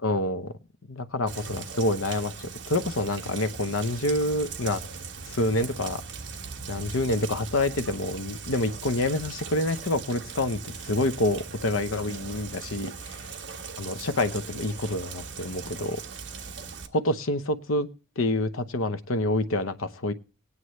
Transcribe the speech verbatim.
うん、だからこそがすごい悩ましいよ。それこそなんかね、こう何十な数年とか、何十年とか働いてても、でも一向に辞めさせてくれない人がこれ使うんってすごいこうお互いがウィンウィンだし、あの社会にとってもいいことだなって思うけど、こと新卒っていう立場の人においてはなんかそういっ